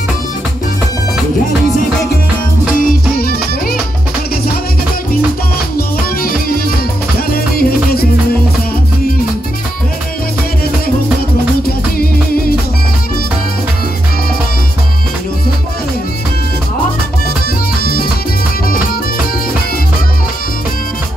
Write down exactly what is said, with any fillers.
Ya dice que quiere un chichi, porque sabe que estoy pintando a mí. Ya le dije que eso no es así, pero ella quiere tres o cuatro muchachitos. Y no se puede.